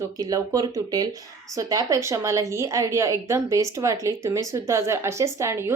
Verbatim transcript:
शकतो की लवकर तुटेल. सो त्यापेक्षा मला ही आयडिया एकदम बेस्ट वाटली. तुम्ही सुद्धा जर असे स्टँड